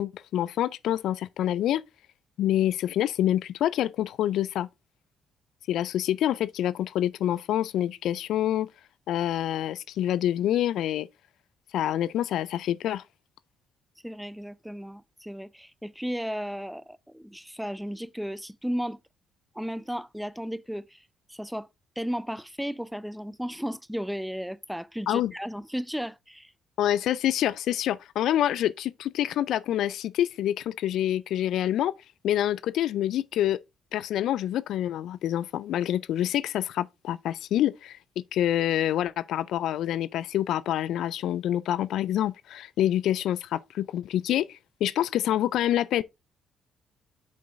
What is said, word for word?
pour ton enfant, tu penses à un certain avenir, mais c'est au final, c'est même plus toi qui as le contrôle de ça. C'est la société en fait qui va contrôler ton enfant, son éducation, euh, ce qu'il va devenir et ça, honnêtement, ça, ça fait peur. C'est vrai, exactement, c'est vrai. Et puis, euh, je, 'fin, je me dis que si tout le monde, en même temps, il attendait que ça soit tellement parfait pour faire des enfants, je pense qu'il y aurait, enfin, plus de Ah oui. générations futures. Ouais, ça c'est sûr, c'est sûr. En vrai, moi, je, tu- toutes les craintes là qu'on a citées, c'est des craintes que j'ai que j'ai réellement. Mais d'un autre côté, je me dis que personnellement, je veux quand même avoir des enfants, malgré tout. Je sais que ça sera pas facile et que voilà, par rapport aux années passées ou par rapport à la génération de nos parents, par exemple, l'éducation sera plus compliquée. Mais je pense que ça en vaut quand même la peine.